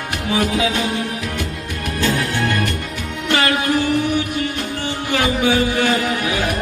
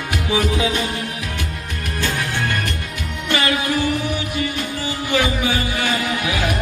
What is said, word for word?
Aku cinta